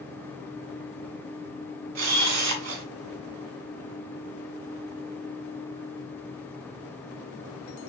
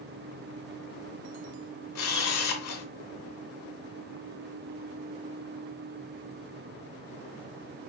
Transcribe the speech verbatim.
(no speech)